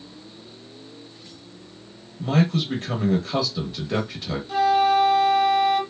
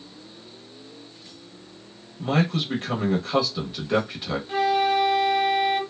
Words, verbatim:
Mike was becoming accustomed to Deputite.